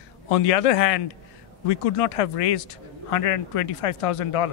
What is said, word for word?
On the other hand, we could not have raised one hundred twenty-five thousand dollars